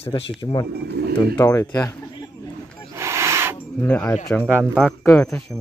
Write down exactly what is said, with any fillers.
sẽ chỉ cái một tuần trâu này theo mẹ ai chẳng gan ta cơ thế